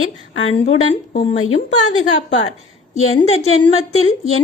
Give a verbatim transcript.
அன்புடன் உம்மையும் பாதுகாப்பார். எந்த ஜென்மத்தில்